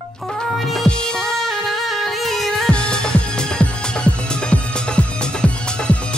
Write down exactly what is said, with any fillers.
(no speech)